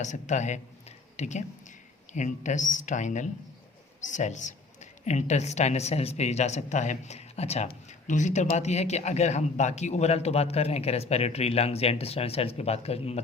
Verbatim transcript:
जा सकता है, ठीक है। इंटेस्टाइनल सेल्स, इंटेस्टाइनल सेल्स पे जा सकता है। अच्छा, दूसरी तरफ बात यह है कि अगर हम बाकी ओवरऑल तो बात कर रहे हैं कि रेस्पिरेटरी, लंग्स या इंटेस्टाइनल सेल्स पे बात कर